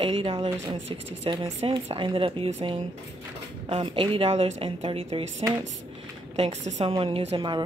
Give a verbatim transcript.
eighty dollars and sixty-seven cents. I ended up using um, eighty dollars and thirty-three cents thanks to someone using my